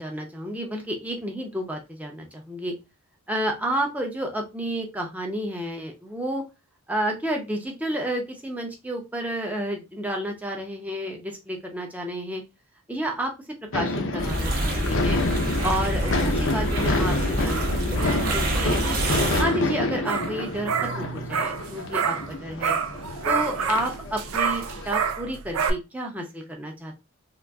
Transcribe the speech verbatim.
जानना चाहूँगी, बल्कि एक नहीं दो बातें जानना चाहूँगी। अ, आप जो अपनी कहानी है वो अ, क्या डिजिटल अ, किसी मंच के ऊपर अ, डालना चाह रहे हैं, डिस्प्ले करना चाह रहे हैं या आप उसे प्रकाशित करवाना चाहते हैं? और दूसरी बात जो है मैं आपसे जानना चाहूँगी वो ये है, मान लीजिए अगर आपका ये डर खत्म हो जाए, जो भी आपका डर है, तो आप अपनी किताब पूरी करके क्या हासिल करना चाहते